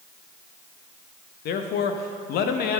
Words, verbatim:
Therefore, let a man